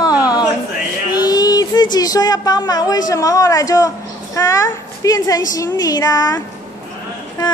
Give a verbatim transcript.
哦，你自己说要帮忙，为什么后来就啊变成行李啦？